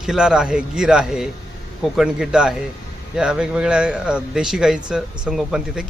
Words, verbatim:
खिलार आहे, गीर आहे, कोकण गिड्डा आहे, या वेगवेगळ्या देशी गाईचं संगोपन तिथे